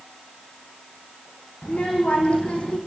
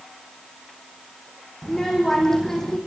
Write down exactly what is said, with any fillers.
No one could be